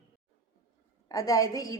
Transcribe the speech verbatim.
അതായത്